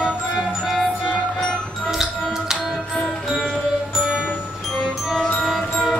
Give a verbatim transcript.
(no speech)